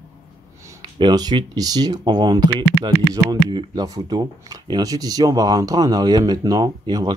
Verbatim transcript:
Et ensuite, ici, on va entrer la liaison de la photo. Et ensuite, ici, on va rentrer en arrière maintenant et on va